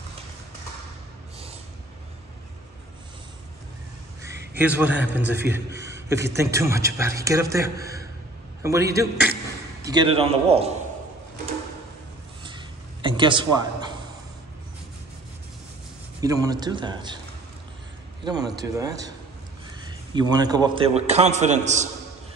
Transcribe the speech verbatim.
Here's what happens if you if you think too much about it. You get up there, and what do you do? You get it on the wall. And guess what? You don't want to do that. You don't want to do that. You want to go up there with confidence.